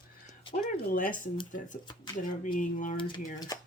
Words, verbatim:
What are the lessons that, that are being learned here?